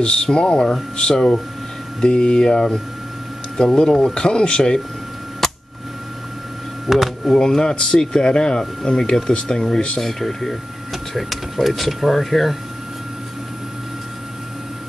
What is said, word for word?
is smaller, so the um, the little cone shape will will not seek that out. Let me get this thing recentered here. Take the plates apart here.